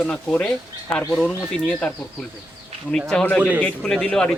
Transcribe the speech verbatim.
করে তারপর অনুমতি নিয়ে তারপর খুলবে। ইচ্ছা হলো গেট খুলে দিল আর